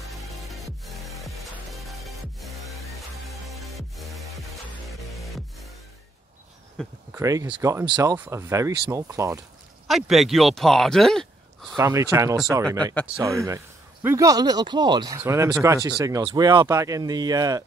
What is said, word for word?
Craig has got himself a very small clod. I beg your pardon? Family channel, sorry mate, sorry mate. We've got a little clod. It's one of them scratchy signals. We are back in the uh,